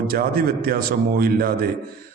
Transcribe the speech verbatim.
ജാതി വ്യത്യാസമോ ഇല്ലാതെ